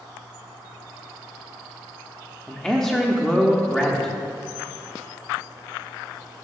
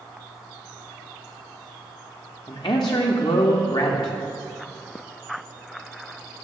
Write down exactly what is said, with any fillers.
Answering Globe Gratitude.